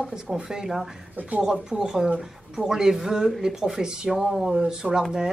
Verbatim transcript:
Qu'est-ce qu'on fait là pour, pour, pour les vœux, les professions euh, solennelles?